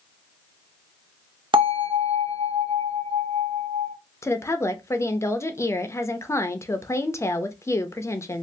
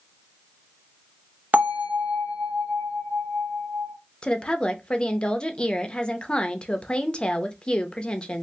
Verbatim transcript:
To the public, for the indulgent ear it has inclined to a plain tale with few pretensions.